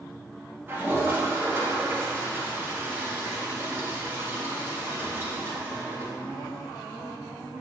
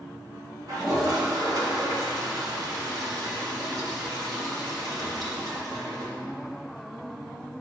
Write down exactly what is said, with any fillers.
(no speech)